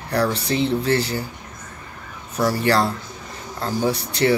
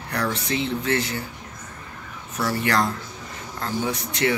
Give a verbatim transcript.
I received a vision from Yah. I must tell